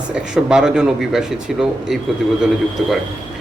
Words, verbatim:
একশো বারো জন অভিবাসী ছিল এই প্রতিবেদনে যুক্ত করে।